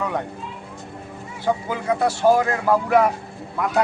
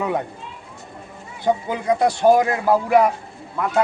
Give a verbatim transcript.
লাগে। সব কলকাতা শহরের বাবুরা মাথা